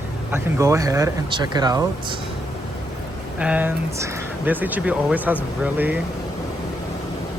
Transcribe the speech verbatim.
I can go ahead and check it out. And this H E B always has really